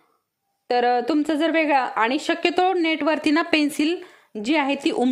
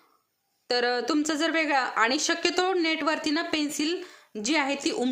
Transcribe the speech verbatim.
तर तुमचं जर वेगळा, आणि शक्यतो नेटवरती ना पेन्सिल जी आहे ती